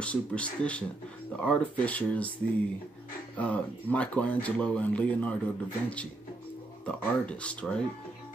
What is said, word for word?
superstition. The artificer is the uh, Michelangelo and Leonardo da Vinci, the artist, right?